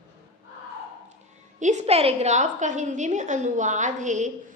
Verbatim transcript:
इस पैराग्राफ का हिंदी में अनुवाद है